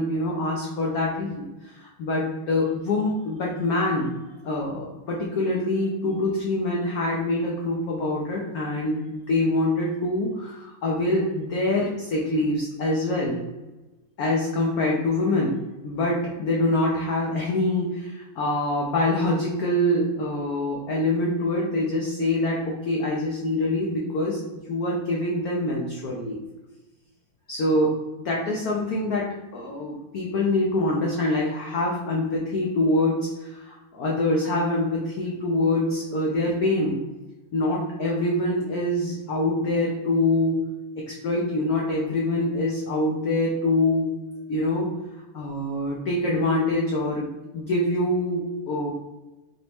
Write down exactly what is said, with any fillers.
you know asked for that reason. But uh, wom- but man, uh, particularly two to three men had made a group about it, and they wanted to avail their sick leaves as well as compared to women, but they do not have any uh, biological uh, element to it. They just say that, okay, I just need a leave because you are giving them menstrual leave. So that is something that uh, people need to understand, like have empathy towards others, have empathy towards uh, their pain. Not everyone is out there to exploit you, not everyone is out there to you know uh, take advantage or give you uh,